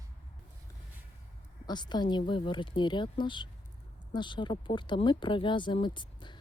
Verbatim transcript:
Останній виворотній ряд наш, наш аеропорт. Ми пров'язуємо,